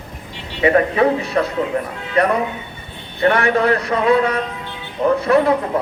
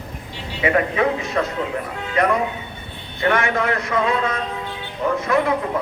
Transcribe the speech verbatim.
এটা কেউ বিশ্বাস করবে না। কেন ঝিনাইদহের শহর আর সৌনকুপা